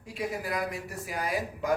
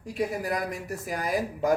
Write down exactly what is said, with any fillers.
y que generalmente se da en